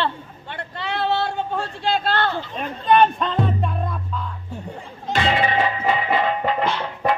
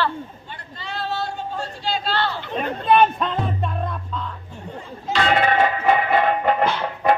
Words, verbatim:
और में पहुंच गएगा एकदम साला दर्रा फाड़